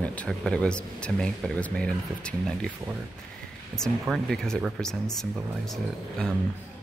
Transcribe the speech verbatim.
It took, but it was to make, but it was made in fifteen ninety-four. It's important because it represents, symbolizes um,